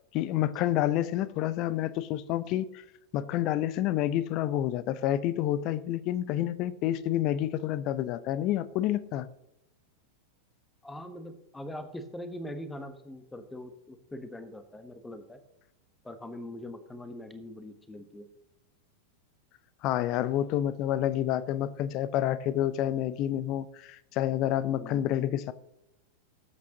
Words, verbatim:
कि मक्खन डालने से ना थोड़ा-सा मैं तो सोचता हूँ कि मक्खन डालने से ना मैगी थोड़ा वो हो जाता है, फैटी तो होता ही है लेकिन कहीं न कहीं टेस्ट भी मैगी का थोड़ा दब जाता है, नहीं आपको नहीं लगता? हाँ मतलब अगर आप किस तरह की मैगी खाना पसंद करते हो उस उस पे डिपेंड करता है, मेरे को लगता है। पर हमें मुझे मक्खन वाली मैगी भी बड़ी अच्छी लगती है। हाँ यार, वो तो मतलब अलग ही बात है, मक्खन चाहे पराठे पे हो, चाहे मैगी में हो, चाहे अगर आप मक्खन हम्म। ब्रेड के साथ